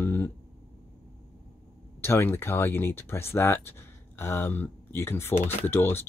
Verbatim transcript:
Um, towing the car, you need to press that. Um, you can force the doors